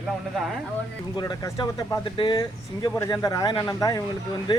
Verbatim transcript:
எல்லாம் ஒண்ணுதான். இவங்களோட கஷ்டத்தை பார்த்துட்டு சிங்கப்பூரை சேர்ந்த ராயன் அண்ணன் தான் இவங்களுக்கு வந்து